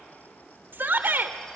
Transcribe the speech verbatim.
Stop it!